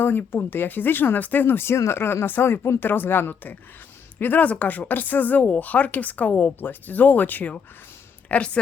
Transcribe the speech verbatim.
населені пункти. Я фізично не встигну всі населені пункти розглянути. Відразу кажу, РСЗО, Харківська область, Золочів, РС